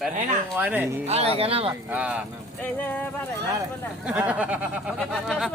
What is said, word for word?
മോനെ